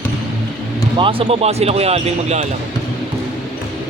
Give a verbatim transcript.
Baka sa baba sila Kuya Alvin maglalaro.